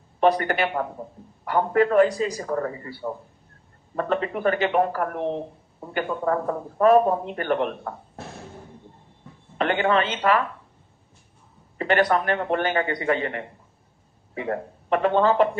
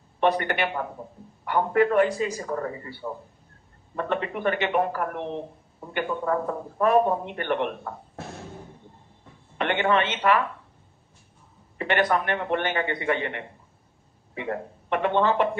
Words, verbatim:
बस इतने बात करते। हम पे तो ऐसे ऐसे कर रही थी सब, मतलब बिट्टू सर के गांव का लोग, उनके ससुराल का लोग, सब हम ही पे लगल था। लेकिन हाँ ये था कि मेरे सामने में बोलने का किसी का ये नहीं, ठीक है, मतलब वहां पर